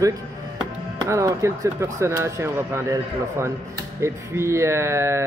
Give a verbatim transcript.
truc. Alors, quelques petits personnages, on va prendre elle pour le fun. Et puis, euh